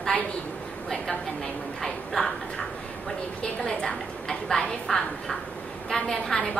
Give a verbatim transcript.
ใต้ดินเหมือนกับอย่างในเมืองไทยหรือเปล่านะคะวันนี้พี่เอ๊ก็เลยจะอธิบายให้ฟังค่ะการเดินทางใน